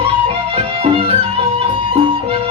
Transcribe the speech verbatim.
(no speech)